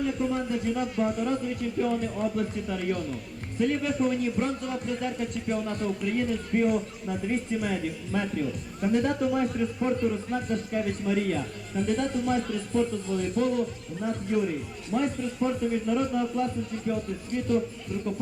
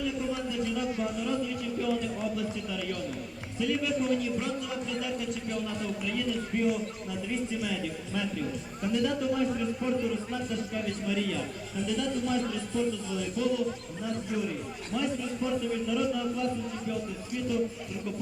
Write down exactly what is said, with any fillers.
Команда жінок багаторазові чемпіони області та району. В селі Виховані бронзова призерка чемпіонату України з бігу на двісті метрів. Кандидат у майстри спорту Руслан Сашкевич Марія. Кандидат у майстри спорту з волейболу Гнат Юрій. Майстер спорту міжнародного класу чемпіонату світу